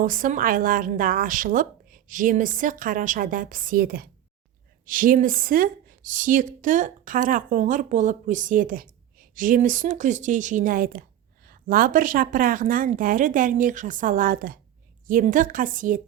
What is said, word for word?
маусым айларында ашылып, жемісі қарашада піседі. Жемісі сүйекті қара-қоңыр болып өседі. Жемісін күзде жинайды. Лабыр жапырағынан дәрі-дәрмек жасалады. Емді қасиеті